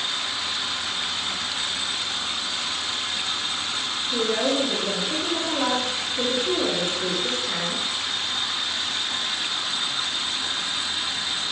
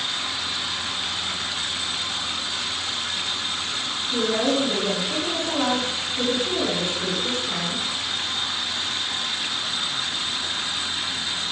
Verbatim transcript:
Heroes begin picking them up with the heroes group this time.